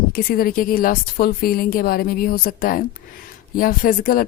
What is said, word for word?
किसी तरीके की लस्टफुल फीलिंग के बारे में भी हो सकता है, या फिजिकल